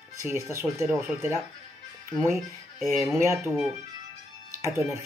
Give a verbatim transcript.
si estás soltero o soltera, muy, eh, muy a tu, a tu energía.